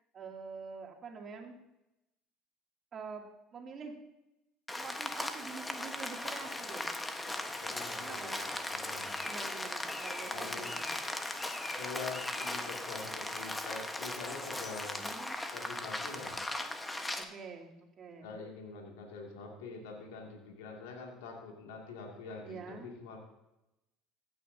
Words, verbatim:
eee, apa namanya eee, memilih memotivasi diri sendiri lebih keras gitu loh. Pernah nggak sih? Pernah ngerasain kayak Aku gitu? kayak di kerjaan di kayak misalnya sedang Mhm. motivasi ya. Oke oke. Saya ingin melanjutkan series HP, tapi kan di pikiran saya kan takut nanti HP yang Iya. disetopin sama